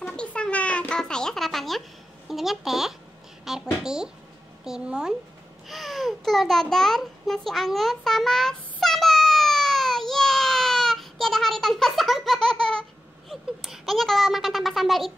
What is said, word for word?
sama pisang. Nah, kalau saya sarapannya intinya teh, air putih, timun, telur dadar, nasi anget, sama sambal. Yeah, tiada hari tanpa sambal. Kayaknya kalau makan tanpa sambal itu